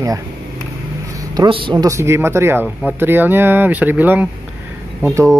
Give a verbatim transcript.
ya. Terus untuk segi material, materialnya bisa dibilang untuk